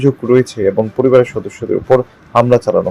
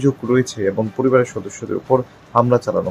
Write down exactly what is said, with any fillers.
অভিযোগ রয়েছে এবং পরিবারের সদস্যদের উপর হামলা চালানো